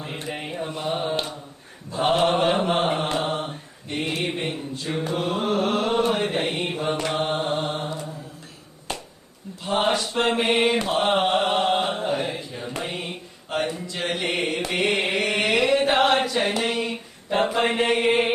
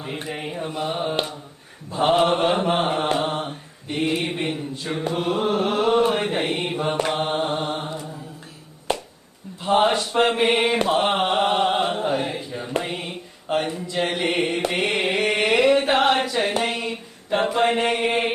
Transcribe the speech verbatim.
హృదయమా భావమా దీవించు దైవమా భాష్పమే మాధ్యమై అంజలి వేదార్చనై తపనయే